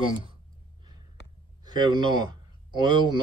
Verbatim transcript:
have no oil, no